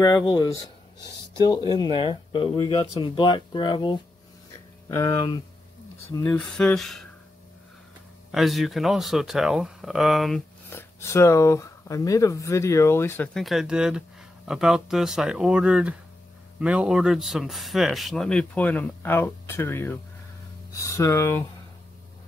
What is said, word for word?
Gravel is still in there, but we got some black gravel, um, some new fish, as you can also tell. Um, so I made a video, at least I think I did, about this. I ordered, mail ordered some fish. Let me point them out to you. So